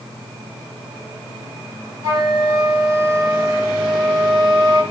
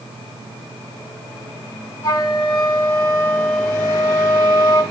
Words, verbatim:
(no speech)